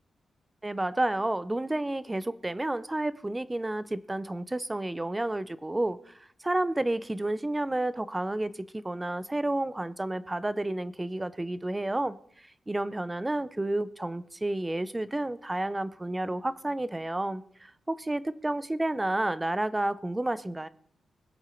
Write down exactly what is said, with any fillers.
네, 맞아요. 논쟁이 계속되면 사회 분위기나 집단 정체성에 영향을 주고 사람들이 기존 신념을 더 강하게 지키거나 새로운 관점을 받아들이는 계기가 되기도 해요. 이런 변화는 교육, 정치, 예술 등 다양한 분야로 확산이 돼요. 혹시 특정 시대나 나라가 궁금하신가요?